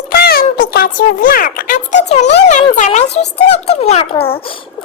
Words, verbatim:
Pikachu blog. আজকে চলে এলাম জামাই ষষ্ঠীর একটা ব্লগ নিয়ে।